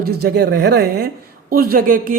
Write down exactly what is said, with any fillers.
जिस जगह रह रहे हैं उस जगह की